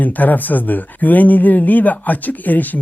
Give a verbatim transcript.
tarafsızlığı, güvenilirliği ve açık erişim